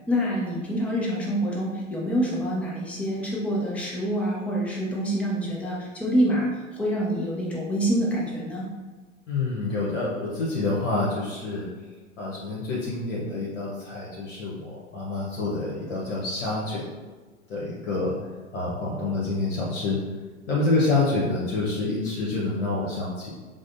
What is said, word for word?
那你平常日常生活中有没有什么哪一些吃过的食物啊，或者是东西，让你觉得就立马会让你有那种温馨的感觉呢？嗯，有的。我自己的话就是，呃，首先最经典的一道菜就是我妈妈做的一道叫虾卷的一个，呃，广东的经典小吃。那么这个虾卷呢，就是一吃就能让我想起